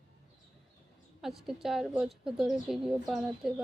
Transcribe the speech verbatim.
আজকে চার বছর ধরে ভিডিও বানাতে